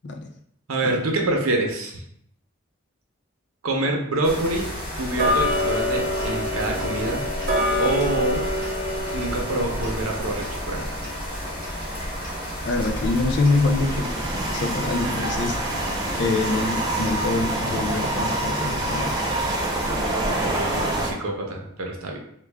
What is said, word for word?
Dale. A ver, ¿tú qué prefieres? ¿Comer brócoli cubierto de chocolate en cada comida? ¿O nunca pro- volver a probar el chocolate? La verdad que yo no soy muy fan de que sepa tan entonces eh, no puedo volver a probar chocolate. Wow, qué psicópata, pero está bien.